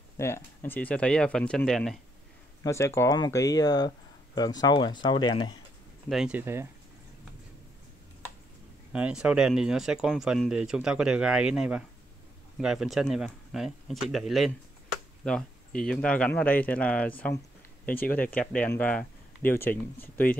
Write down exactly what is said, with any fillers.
Đây, anh chị sẽ thấy ở phần chân đèn này nó sẽ có một cái phần sau này, sau đèn này. Đây anh chị thấy. Đấy, sau đèn thì nó sẽ có một phần để chúng ta có thể gài cái này vào, gài phần chân này vào. Đấy, anh chị đẩy lên rồi thì chúng ta gắn vào đây, thế là xong. Thì anh chị có thể kẹp đèn và điều chỉnh tùy theo